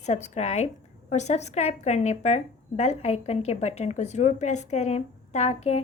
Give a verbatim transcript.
subscribe और subscribe करने पर बेल आइकन के बटन को ज़रूर प्रेस करें ताकि